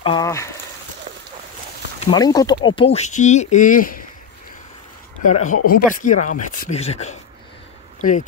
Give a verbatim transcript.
A malinko to opouští i houpařský rámec, bych řekl. Podívejte.